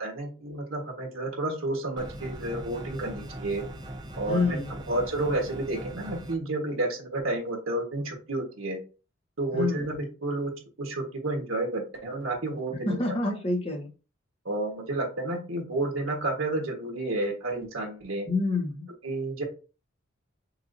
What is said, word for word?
लगता है ना कि मतलब हमें जो है थोड़ा सोच समझ के जो है वोटिंग करनी चाहिए। और मैंने हुँ। तो बहुत से लोग ऐसे भी देखे ना कि जब इलेक्शन का टाइम होता है, उस दिन छुट्टी होती है, तो वो जो है ना हुँ। बिल्कुल उस उस छुट्टी को एन्जॉय करते हैं और ना कि वोट देने जाते हैं। सही कह रहे हैं। और मुझे लगता है ना कि वोट देना काफ़ी ज़्यादा ज़रूरी है हर इंसान के लिए, हुँ। क्योंकि जब